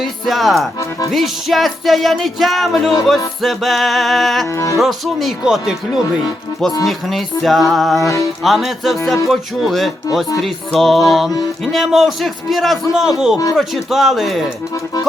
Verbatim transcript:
Від щастя я не тямлю ось себе. Прошу, мій котик любий, посміхнися. А ми це все почули ось крізь сон. І немов Шекспіра знову прочитали.